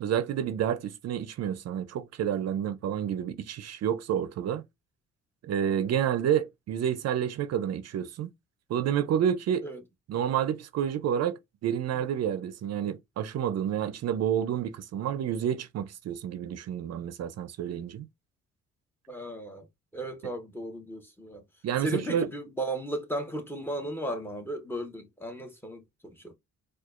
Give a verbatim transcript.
Özellikle de bir dert üstüne içmiyorsan, hani çok kederlendim falan gibi bir içiş yoksa ortada, e, genelde yüzeyselleşmek adına içiyorsun. Bu da demek oluyor ki Evet. normalde psikolojik olarak derinlerde bir yerdesin. Yani aşamadığın veya içinde boğulduğun bir kısım var ve yüzeye çıkmak istiyorsun gibi düşündüm ben mesela sen söyleyince. Ha, evet E, abi, doğru diyorsun ya. Yani mesela Senin şöyle, peki bir bağımlılıktan kurtulma anın var mı abi? Böldüm. Anlat, sonra konuşalım.